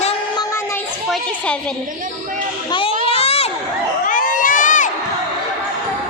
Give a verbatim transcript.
Yung mga nice forty-seven. Kaya yan! Kaya yan!